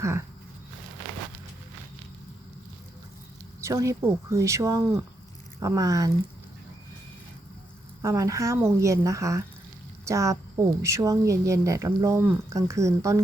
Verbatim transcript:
ค่ะช่วงที่ปลูกคือช่วงประมาณประมาณห้าโมงเย็นนะคะจะปลูกช่วงเย็นๆแดดร่มๆกลางคืนต้น